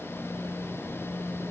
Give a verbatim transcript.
(no speech)